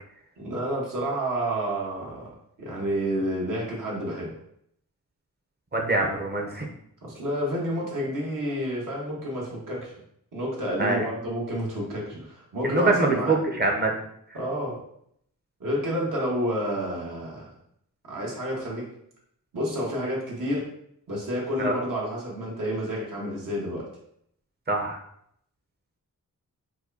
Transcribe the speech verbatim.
ده انا بصراحة يعني ضحكة حد بحبه. ودي يا عم رومانسي. اصل فيديو مضحك دي فاهم ممكن ما تفككش، نكتة قديمة أيوة. برضه ممكن ما تفككش، ممكن النكت ما اهزر معاك. بتفكش عامة. اه. غير كده انت لو آه، عايز حاجة تخليك، بص هو في حاجات كتير، بس هي كل اه برضه على حسب ما انت ايه مزاجك عامل ازاي دلوقتي. صح.